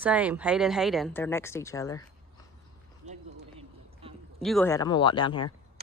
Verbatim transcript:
Same. Hayden, Hayden. They're next to each other. You go ahead. I'm going to walk down here.